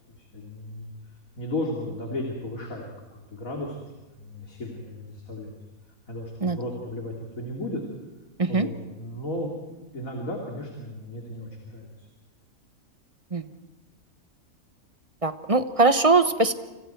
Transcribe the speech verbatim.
Не должен давление повышать как градусов, сильно не заставлять. Я думаю, что наоборот повливать никто не будет. Uh-huh. Но иногда, конечно, мне это не очень нравится. Так, ну хорошо, спасибо.